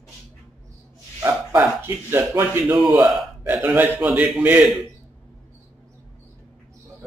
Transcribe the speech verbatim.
A partida continua. Petrônio vai esconder com medo.